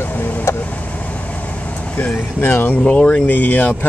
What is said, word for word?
Okay, now I'm lowering the uh, power.